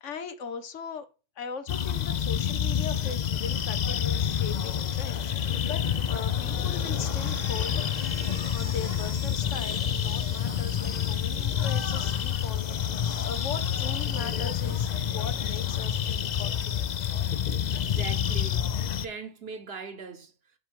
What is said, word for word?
I also I also think that social media will, will continue shaping trends, but uh, people will still hold on their personal style. Not matters like how many influences we follow. Uh, what truly matters is what makes us feel confident. Exactly. Trends may guide us,